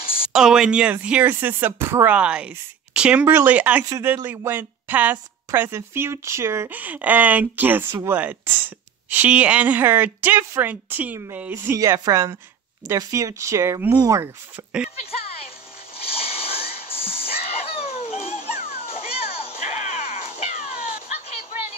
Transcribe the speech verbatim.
Oh, and yes, here's a surprise. Kimberly accidentally went past, present, future, and guess what? She and her different teammates, yeah, from their future, morph.